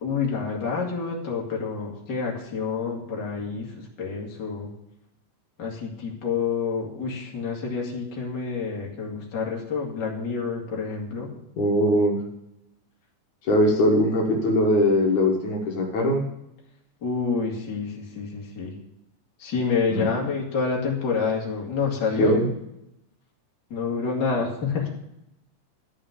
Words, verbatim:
Uy, la verdad, yo de todo, pero que acción, por ahí, suspenso, así tipo, uy, una serie así que me, que me gusta el resto, Black Mirror, por ejemplo. ¿O se ha visto algún capítulo de lo último que sacaron? Uy, sí, sí, sí, sí, sí. Sí, me, Mm. ya me vi toda la temporada, eso no salió, ¿Qué? no duró nada.